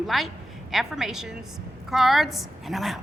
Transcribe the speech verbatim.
Light, affirmations, cards, and I'm out.